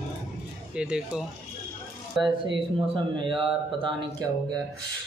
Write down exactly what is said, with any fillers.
ये देखो, वैसे इस मौसम में यार पता नहीं क्या हो गया।